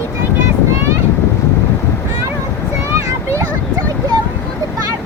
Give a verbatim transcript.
আর হচ্ছে আমি হচ্ছে ঢেউর মধ্যে দাঁড়